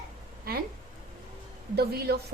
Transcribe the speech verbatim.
and the Wheel of